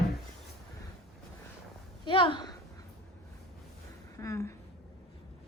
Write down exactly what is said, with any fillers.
Ja. Hm.